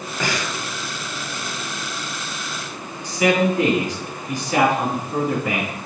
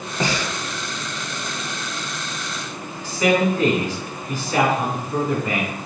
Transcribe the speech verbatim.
Seven days we sat on the further bank,